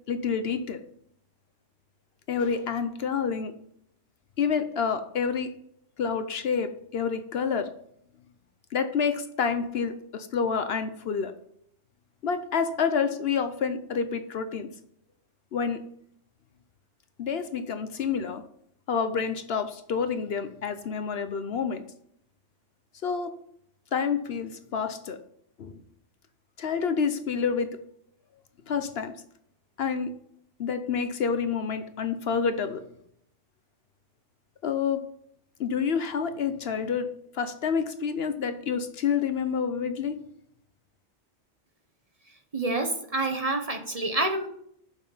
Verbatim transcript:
little detail, every ant crawling, even uh, every cloud shape, every color. That makes time feel slower and fuller. But as adults, we often repeat routines. When days become similar, our brain stops storing them as memorable moments. So time feels faster. Childhood is filled with first times, and that makes every moment unforgettable. Uh, do you have a childhood first time experience that you still remember vividly? Yes, I have actually. I